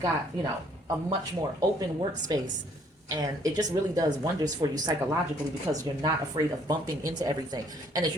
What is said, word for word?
got, you know, a much more open workspace. And it just really does wonders for you psychologically because you're not afraid of bumping into everything. And as you